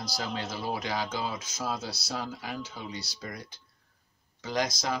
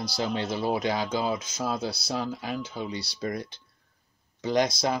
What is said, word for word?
And so may the Lord our God, Father, Son, and Holy Spirit bless us